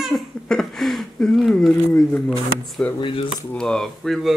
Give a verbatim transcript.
These are literally the moments that we just love. We love